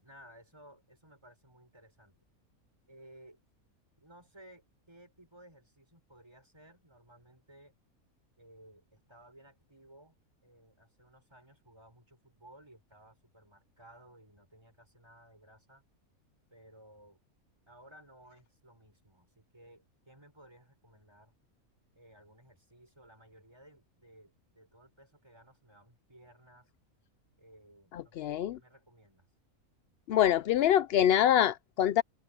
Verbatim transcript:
Nada, eso, eso me parece muy interesante. Eh, no sé qué tipo de ejercicios podría hacer. Normalmente eh, estaba bien activo. Eh, hace unos años jugaba mucho fútbol y estaba súper marcado y no tenía casi nada de grasa, pero ahora no es lo mismo. Así que, ¿qué me podrías recomendar? Eh, ¿algún ejercicio? La mayoría de, de- de todo el peso que gano se me va a mis piernas. Eh, no Ok. sé, ¿qué me recomiendas? Bueno, primero que nada, contame